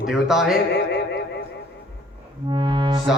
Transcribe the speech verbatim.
देवता आहे